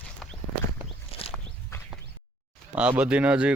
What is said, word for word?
આ બધી હજી